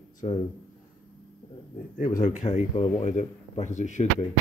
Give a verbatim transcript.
So it was okay, but I wanted it back as it should be.